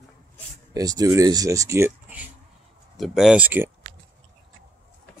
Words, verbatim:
Let's do this. Let's get the basket.